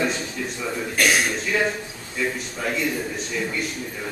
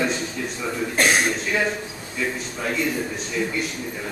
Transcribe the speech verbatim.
και τη στρατιωτική ηγεσία επισπραγίζεται σε επίσημη